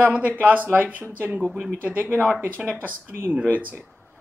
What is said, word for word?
আমাদের class live শুনছেন Google মিটে, দেখবেন আমার পেছনে একটা স্ক্রিন রয়েছে।